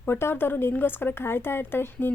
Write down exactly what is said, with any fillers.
ಒಟ್ಟು ಅವ್ರದವರು ನಿನಗೋಸ್ಕರ ಕಾಯ್ತಾ ಇರ್ತಾರೆ. ನೀನು